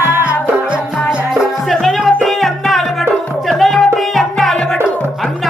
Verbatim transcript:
చెల్లయవతి అన్నాయబడు చెల్లయవతి అన్నాయబడు అన్న